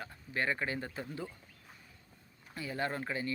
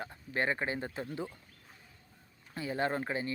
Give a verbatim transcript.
ಬೇರೆ ಕಡೆಯಿಂದ ತಂದು ಎಲ್ಲರೂ ಒಂದು ಕಡೆ